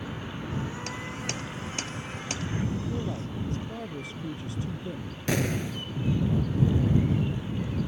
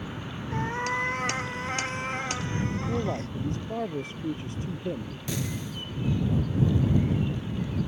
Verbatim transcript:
You're right, but these barbarous creatures too him.